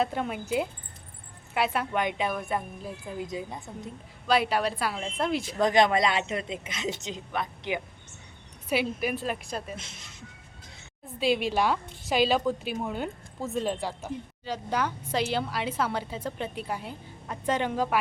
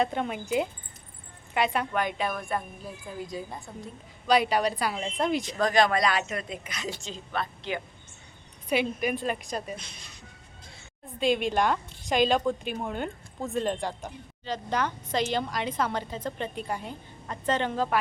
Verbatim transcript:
यात्रा म्हणजे काय सांग? वाईटावर चांगल्याचा विजय ना, समथिंग. वाईटावर चांगल्याचा विजय. बघा मला आठवते कालची वाक्य, सेंटेन्स लक्षात आहे. देवीला शैलपुत्री म्हणून पूजलं जातं. श्रद्धा, संयम आणि सामर्थ्याचं प्रतीक आहे. आजचा रंग